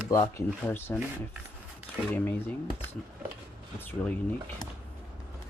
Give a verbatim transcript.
black in person. It's really amazing. It's, it's really unique.